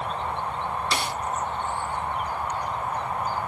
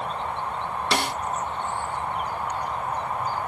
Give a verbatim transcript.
(no speech)